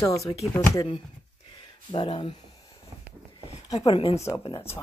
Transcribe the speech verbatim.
still, so we keep those hidden. But um, I put them in soap, and that's fine.